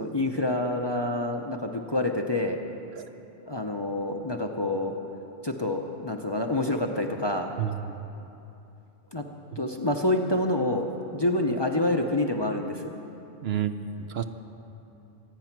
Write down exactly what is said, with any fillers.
インフラがなんかぶっ壊れてて、あのなんかこうちょっとなんつうのかな、面白かったりとか、うん、あと、まあ、そういったものを十分に味わえる国でもあるんです。うん、あ